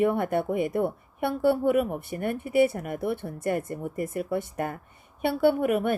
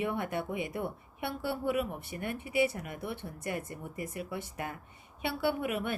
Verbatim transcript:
유용하다고 해도 현금 흐름 없이는 휴대전화도 존재하지 못했을 것이다. 현금 흐름은